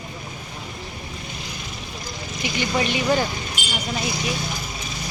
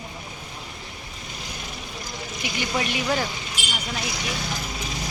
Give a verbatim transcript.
टिकली पडली बरं, असं नाही की